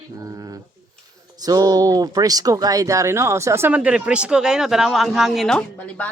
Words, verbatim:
Hmm. So, presko kay dari no. Sa so, man dire presko kay no, tanaw ang hangin no.